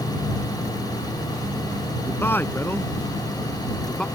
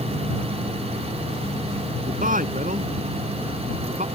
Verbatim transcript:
Goodbye, Gretel.